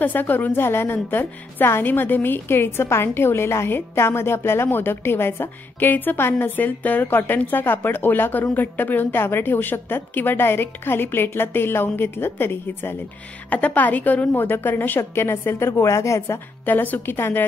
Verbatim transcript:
तसा करून झाल्यानंतर चाळणीमध्ये मी केळीचं पान ठेवलेलं आहे, त्यामध्ये आपल्याला मोदक ठेवायचा। केळीचं पान नसेल तर कॉटनचा कापड ओला करून घट्ट पिळून त्यावर ठेवू शकतात किंवा डायरेक्ट खाली प्लेटला तेल लावून घेतलं तरीही चालेल। आता पारी करून मोदक करणं शक्य नसेल तर गोळा घ्यायचा, त्याला सुकी तांदळाची